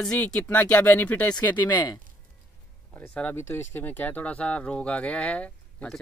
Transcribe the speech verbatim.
जी कितना क्या बेनिफिट है इस खेती में? अरे सर अभी तो इसके में क्या है, थोड़ा सा रोग आ गया है।